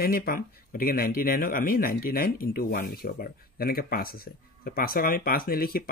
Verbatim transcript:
nine পাম গতিকে ninety-nine ক আমি ninety-nine into one লিখিব পাৰো যেনেকৈ five আছে তো five ক আমি five নিলিখি